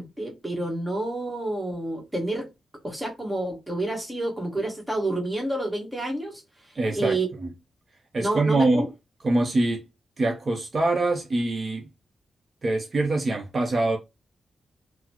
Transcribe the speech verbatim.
pero no tener, o sea, como que hubiera sido, como que hubieras estado durmiendo los veinte años. Exacto. Y Es no, no me... como, como si te acostaras y te despiertas y han pasado